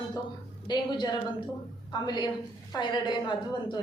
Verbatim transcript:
ಬಂತು, ಡೆಂಗು ಜ್ವರ ಬಂತು, ಆಮೇಲೆ ಥೈರಾಯ್ಡ್ ಏನು ಅದು ಬಂತು.